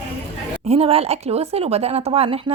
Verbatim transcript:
هنا بقى الاكل وصل، وبدأنا طبعا ان احنا